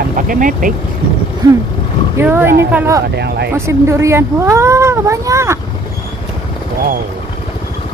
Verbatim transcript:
pakai metik. Yo, ini kalau musim durian, wah banyak. Wow.